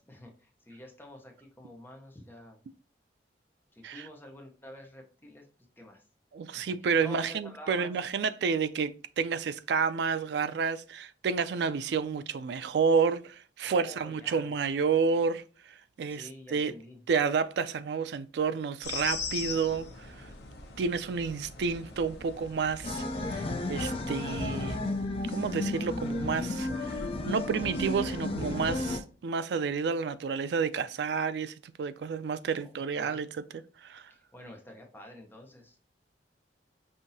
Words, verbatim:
Si ya estamos aquí como humanos, ya, si fuimos alguna vez reptiles, pues ¿qué más? Sí, pero No, ya imagín- pero hablaba. imagínate de que tengas escamas, garras, tengas una visión mucho mejor, fuerza Oh, mucho ya. mayor, Sí, ya este, entendí. te adaptas a nuevos entornos rápido, tienes un instinto un poco más, este, ¿cómo decirlo? Como más, no primitivo, sino como más, más adherido a la naturaleza de cazar y ese tipo de cosas, más Ok. territorial, etcétera. Bueno, estaría padre entonces.